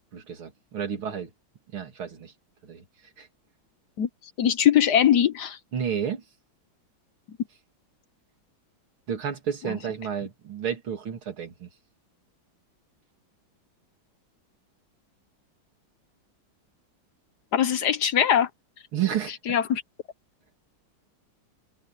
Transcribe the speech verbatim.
Blöd gesagt. Oder die war halt ja, ich weiß es nicht, tatsächlich. Bin ich typisch Andy? Ne. Du kannst bisschen, sage ich mal, weltberühmter denken. Aber das ist echt schwer. Ich stehe auf'm